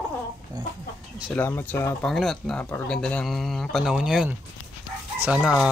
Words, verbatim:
Salamat sa Panginoon at napakaganda ng panahon ngayon. Sana